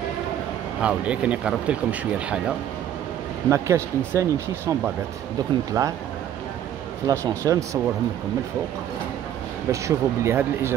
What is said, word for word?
هاوليك راني قربت لكم شويه الحاله، ما كاش انسان يمشي سون باغات. دوك نطلع في لاسانسور نصورهم لكم من الفوق باش تشوفوا بلي هذا الاجراء